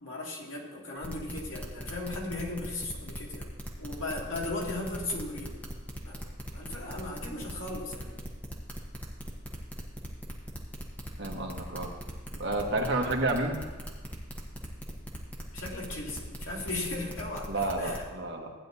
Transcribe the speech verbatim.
معرفش جاب كان عنده نكيتيا يعني فاهم، حد بيهاجم بخصوص نكيتيا. وبقى بقى دلوقتي هافرتس وجرين، الفرقه ما اكيد مش هتخلص يعني. فاهم قصدك اه. انت عارف انا بشجع مين؟ شكلك تشيلسي مش عارف ليه. لا لا